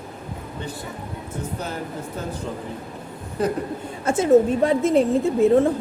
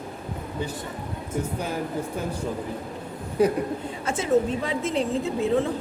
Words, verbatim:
বেশ তেস্তা তেস্তা স্ট্রবেরি। আচ্ছা রবিবার দিন এমনিতে বেরোনো